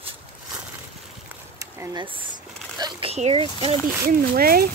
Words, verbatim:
And this oak here is gonna be in the way.